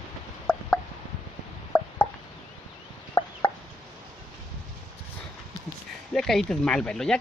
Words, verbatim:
Ya caíste mal, velo, ya